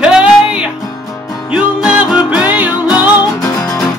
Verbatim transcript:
Hey, you'll never be alone.